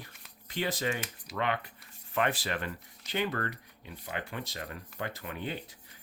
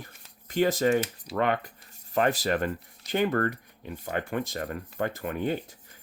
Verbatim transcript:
P S A Rock five seven chambered in five point seven by twenty-eight.